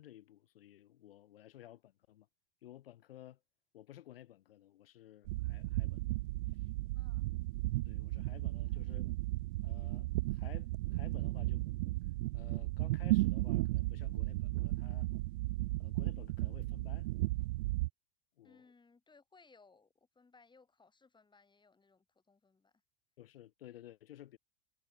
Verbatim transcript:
这一步，所以我我来说一下我本科嘛，因为我本科我不是国内本科的，我是海海本的。嗯，对，我是海本的，就是呃海海本的话就呃刚开始的话可能不像国内本科，它呃国内本科可能会分班。嗯，对，会有分班，也有考试分班，也有那种普通分班。就是对对对，就是比